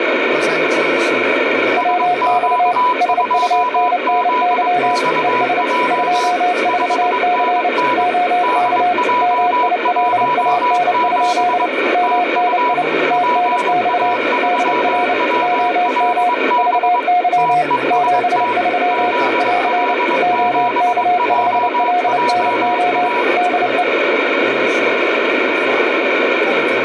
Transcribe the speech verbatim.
洛杉矶是美国的第二大城市，被称为天使之城，这里华人众多，文化教育事业发达，拥有众多的著名高等学府。今天能够在这里与大家共沐浮光，传承中华传统优秀的文化，共同